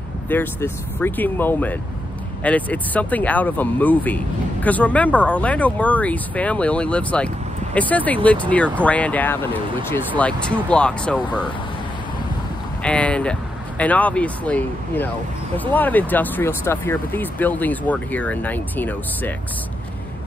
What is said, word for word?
there's this freaking moment, and it's, it's something out of a movie. Because remember, Orlando Murray's family only lives like, it says they lived near Grand Avenue, which is like two blocks over. And, and obviously, you know, there's a lot of industrial stuff here, but these buildings weren't here in nineteen oh six.